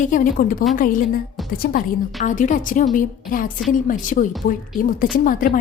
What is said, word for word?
അവനെ കൊണ്ടുപോകാൻ കഴിയില്ലെന്ന് മുത്തച്ഛൻ പറയുന്നു. ആദിയുടെ അച്ഛനും അമ്മയും ഒരു ആക്സിഡന്റിൽ മരിച്ചുപോയി. ഇപ്പോൾ ഈ മുത്തച്ഛൻ മാത്രമാണ്